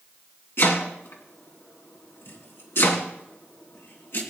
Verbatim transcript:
(no speech)